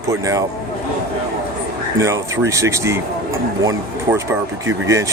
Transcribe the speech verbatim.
putting out, you know, three sixty, one horsepower per cubic inch.